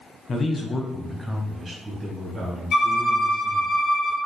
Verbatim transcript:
Now these work group accomplished what they were about, including